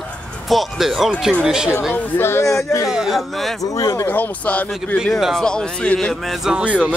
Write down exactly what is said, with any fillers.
Fuck that. I'm the king of this shit, nigga. Yeah, yeah, yeah, yeah, man. For real, nigga. Homicide, nigga. Bitch, nigga. Zone C, nigga. For real, man.